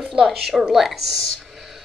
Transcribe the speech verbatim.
flush or less.